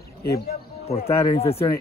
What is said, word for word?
e portare l'infezione